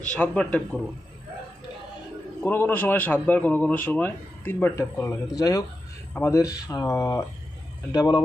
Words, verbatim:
সাতবার ট্যাপ করব। কোনো কোনো সময় সাতবার, কোনো কোনো সময় তিনবার ট্যাপ করা লাগে। তো যাই হোক, আমাদের ডেভেলপার